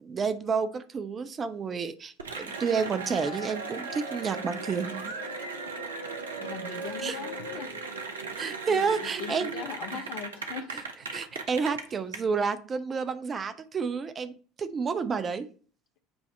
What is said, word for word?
Đen Vâu các thứ, xong rồi tuy em còn trẻ nhưng em cũng thích nhạc Bằng Kiều. Làm gì cho nó Thế á, chỉ em cho họ hát hay. em hát kiểu dù là cơn mưa băng giá các thứ, em thích mỗi một bài đấy.